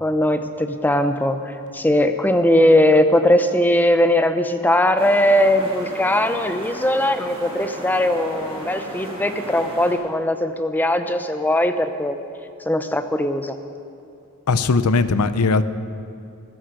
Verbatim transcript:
con noi tutto il tempo. Sì, quindi potresti venire a visitare il vulcano e l'isola e mi potresti dare un bel feedback tra un po' di come è andato il tuo viaggio, se vuoi, perché sono stracuriosa. Assolutamente, ma in realtà